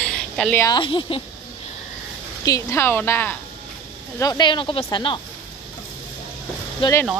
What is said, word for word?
cả leo kỵ thầu nè rồi đeo nó có bật sắn nọ rồi đây nó